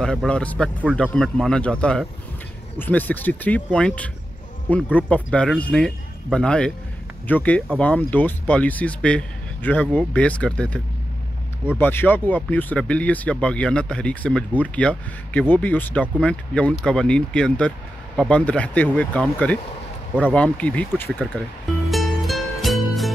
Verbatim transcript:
है, बड़ा respectful document माना जाता है। उसमें तिरसठ पॉइंट उन ग्रुप ऑफ बैरन्स ने बनाए जो कि अवाम दोस्त पॉलिसीज़ पे जो है वो बेस करते थे, और बादशाह को अपनी उस रेबिलियस या बागियाना तहरीक से मजबूर किया कि वो भी उस डॉक्यूमेंट या उन कवानीन के अंदर पाबंद रहते हुए काम करे और आवाम की भी कुछ फ़िक्र करे।